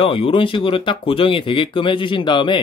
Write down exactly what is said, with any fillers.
이런 식으로 딱 고정이 되게끔 해주신 다음에